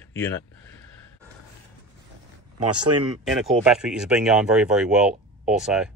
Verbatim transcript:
unit. My slim Enercore battery has been going very, very well also.